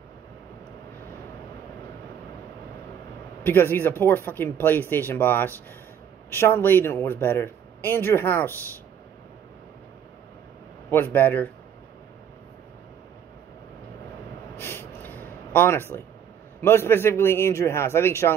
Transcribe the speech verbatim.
Because he's a poor fucking PlayStation boss. Shawn Layden was better. Andrew House was better. Honestly. Most specifically, Andrew House. I think Shawn